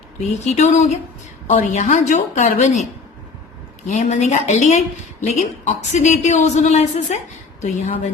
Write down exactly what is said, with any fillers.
तो ये कीटोन हो गया। और यहाँ जो कार्बन है यह बनेगा एल्डिहाइड, लेकिन ऑक्सीडेटिव ओजोनोलाइसिस है तो यहाँ